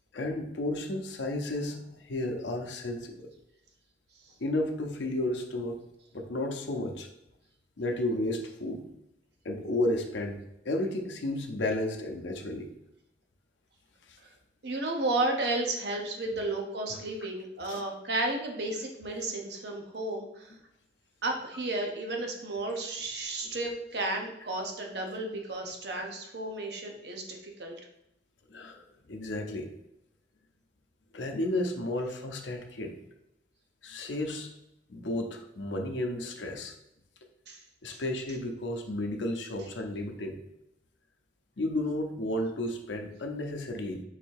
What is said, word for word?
And portion sizes here are sensible, enough to fill your stomach, but not so much that you waste food and overspend. Everything seems balanced and naturally. You know what else helps with the low cost living? Uh, carrying a basic medicines from home up here, even a small sh- strip can cost a double because transformation is difficult. Exactly. Planning a small first aid kit saves both money and stress, especially because medical shops are limited. You do not want to spend unnecessarily